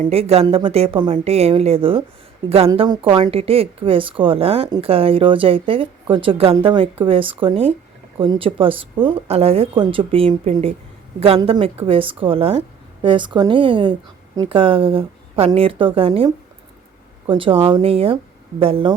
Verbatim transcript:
అండి గంధము దీపం అంటే ఏమీ లేదు, గంధం క్వాంటిటీ ఎక్కువ వేసుకోవాలా. ఇంకా ఈరోజు అయితే కొంచెం గంధం ఎక్కువ వేసుకొని కొంచెం పసుపు అలాగే కొంచెం బియ్యం పిండి గంధం ఎక్కువ వేసుకోవాలా. వేసుకొని ఇంకా పన్నీర్తో కానీ కొంచెం ఆవు నెయ్యి బెల్లం